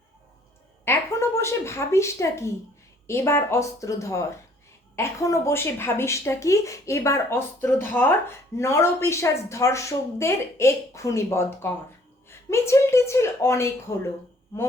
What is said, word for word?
এখনো বসে ভাবিসটা কি, এবার অস্ত্র ধর। এখনো বসে ভাবিসটা কি, এবার অস্ত্র ধর। নরপিশাচ ধর্ষকদের এক্ষুনি বধ কর। মিছিল টিছিল অনেক হলো,